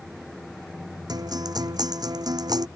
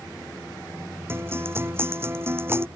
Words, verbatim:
(no speech)